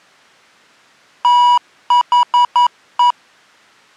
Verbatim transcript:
(no speech)